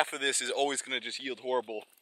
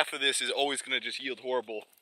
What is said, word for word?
half of this is always going to just yield horrible